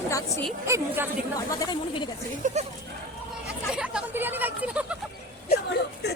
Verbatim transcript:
যাচ্ছি এই মুখে দেখলাম আমার মনে বেড়ে গেছে।